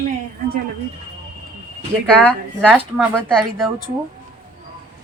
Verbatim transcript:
એક આ લાસ્ટમાં બતાવી દઉં છું